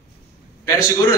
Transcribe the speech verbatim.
Pero siguro